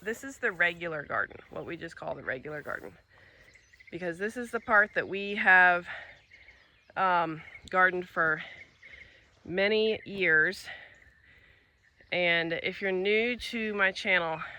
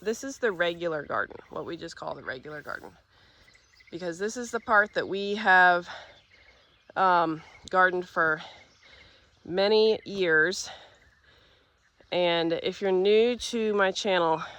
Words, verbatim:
this is the regular garden, what we just call the regular garden. Because this is the part that we have um, gardened for many years. And if you're new to my channel,